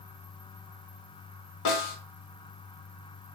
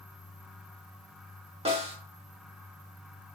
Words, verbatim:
(no speech)